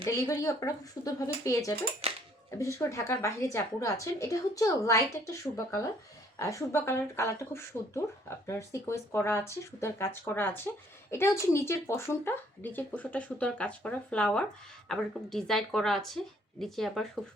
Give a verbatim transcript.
ডেলিভারিও আপনারা খুব সুন্দরভাবে পেয়ে যাবেন, বিশেষ করে ঢাকার বাইরে যে আপুরা আছেন। এটা হচ্ছে লাইট একটা সুরবা কালার, সুরবা কালার কালারটা খুব সুন্দর, আপনার সিকোয়েন্স করা আছে, সুতার কাজ করা আছে। এটা হচ্ছে নিচের পশনটা, নিচের পশনটা সুতার কাজ করা ফ্লাওয়ার, আবার খুব ডিজাইন করা আছে, নিচে আবার খুব